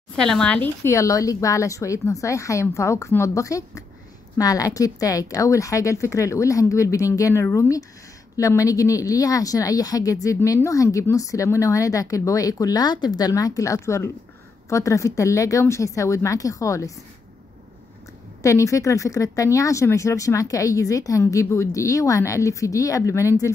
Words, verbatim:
السلام عليكم. يلا اقولك بقى على شويه نصايح هينفعوك في مطبخك مع الاكل بتاعك. اول حاجه الفكره الاولى هنجيب الباذنجان الرومي، لما نيجي نقليها عشان اي حاجه تزيد منه هنجيب نص ليمونه وهندعك البواقي كلها، تفضل معاكي لاطول فتره في التلاجة ومش هيسود معاكي خالص. تاني فكره الفكره التانية عشان ما يشربش معاكي اي زيت، هنجيبه الدقيق وهنقلب في دقيق قبل ما ننزل